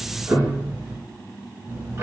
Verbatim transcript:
(no speech)